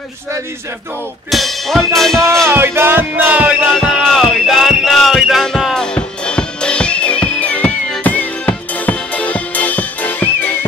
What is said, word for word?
Myśleli, że w dupie. Oj dana, oj dana, oj dana, oj dana, oj dana.